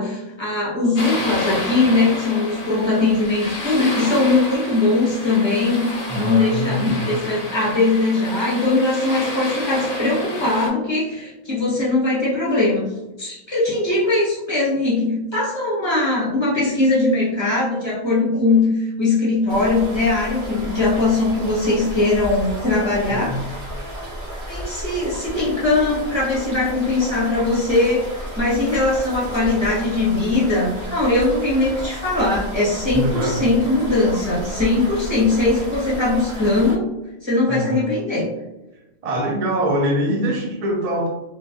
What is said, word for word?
Ah, os U P As aqui, né, que são os pronto atendimentos públicos, são muito bons também, não deixa, não deixa a desejar. Então, o relacionamento pode ficar preocupado que, que você não vai ter problema. O que eu te indico é isso mesmo, Henrique. Faça uma, uma pesquisa de mercado de acordo com o escritório, né, a área de atuação que vocês queiram trabalhar. Se, se tem campo, para ver se vai compensar para você. Mas em relação à qualidade de vida, não, eu não tenho nem o que te falar. É cem por cento mudança, cem por cento. Se é isso que você está buscando, você não vai se arrepender. Ah, legal, Aline. E deixa eu te perguntar